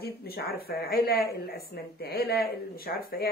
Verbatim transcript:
مش عارفه علا الاسمنت علا مش عارفه ايه